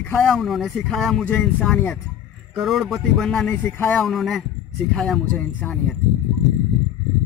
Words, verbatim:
सिखाया उन्होंने, सिखाया मुझे इंसानियत। करोड़पति बनना नहीं सिखाया उन्होंने, सिखाया मुझे इंसानियत।